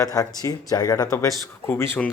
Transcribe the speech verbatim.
থাকছি। জায়গাটা তো বেশ খুবই সুন্দর।